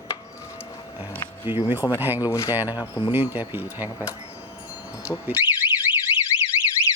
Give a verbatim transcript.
อยู่ๆมีคนมาแทงรูกุญแจนะครับสมมตินี่กุญแจผีแทงเข้าไปปุ๊บปิด